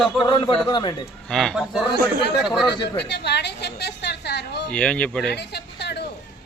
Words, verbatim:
ఏం చెప్పాడు?